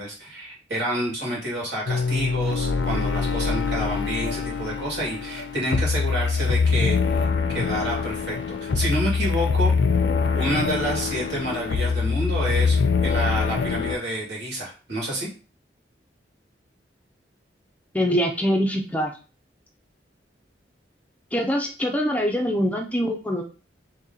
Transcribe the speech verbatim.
eran sometidos a castigos cuando las cosas no quedaban bien, ese tipo de cosas, y tenían que asegurarse de que quedara perfecto. Si no me equivoco, una de las siete maravillas del mundo es la, la pirámide de, de Giza, ¿no es así? Tendría que verificar. ¿Qué otras, qué otras maravillas del mundo antiguo conocen?